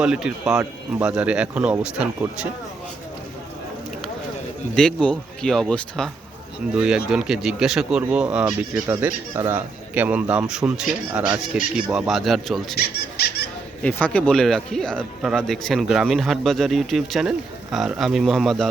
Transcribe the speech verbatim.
কোয়ালিটির পাট বাজারে এখনো অবস্থান করছে। দেখব কি অবস্থা, দুই একজনকে জিজ্ঞাসা করব বিক্রেতাদের, তারা কেমন দাম শুনছে আর আজকের কি বাজার চলছে। এই ফাঁকে বলে রাখি, আপনারা দেখছেন গ্রামীণ হাট বাজার ইউটিউব চ্যানেল, আর আমি মোহাম্মদ